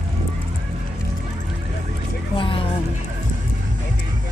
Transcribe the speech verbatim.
Wow.